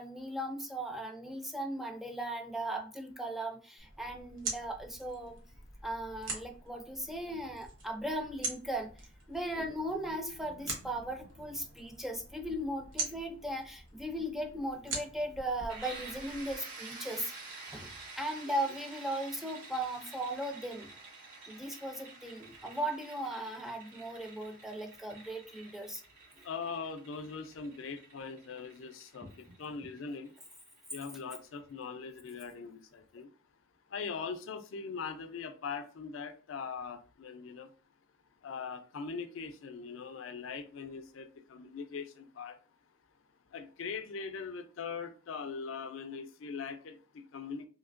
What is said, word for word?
Neelam saw uh, Nelson Mandela and uh, Abdul Kalam, and uh, also uh, like what you say, uh, Abraham Lincoln were known as for these powerful speeches. We will motivate the, we will get motivated uh, by listening their speeches, and uh, we will also uh, follow them. This was a thing. Uh, What do you uh, add more about uh, like uh, great leaders? Uh, those were some great points. I was just uh, kept on listening. You have lots of knowledge regarding this, I think. I also feel, Madhavi, apart from that, uh, when, you know, uh, communication, you know, I like when you said the communication part. A great leader without, uh, I mean, if you like it, the communication